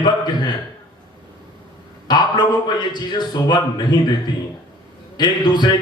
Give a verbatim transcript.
विज्ञ हैं, आप लोगों को ये चीजें शोभा नहीं देती, एक दूसरे